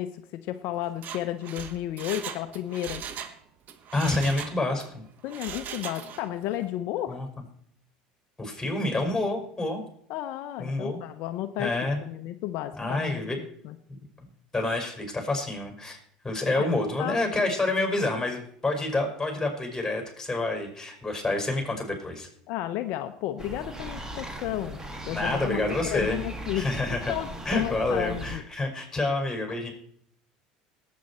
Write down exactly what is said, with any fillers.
Isso que você tinha falado que era de dois mil e oito, aquela primeira. Ah, Saneamento Básico. Saneamento Básico. Tá, mas ela é de humor? Opa. O filme é humor, humor. Ah, então tá. Humor. Vou anotar aqui. É. Saneamento Básico. Ai, vê. Tá na Netflix, tá facinho. É humor. Tu- Ah, É que a história é meio bizarra, mas pode dar, pode dar play direto que você vai gostar. E você me conta depois. ah, legal. Pô, obrigada pela indicação. Eu já vou Nada, dar uma obrigado você. procuradinha aqui. Então, até mais Valeu. tarde. Tchau, amiga. Beijinho.